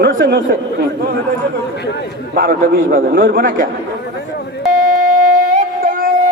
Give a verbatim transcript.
নড়ছে নড়ছে বারোটা বিশ বাজে নড়বো না কে